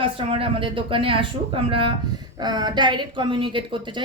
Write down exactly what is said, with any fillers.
Customer আমাদের দোকানে আসুক, আমরা ডাইরেক্ট কমিউনিকেট করতে চাই।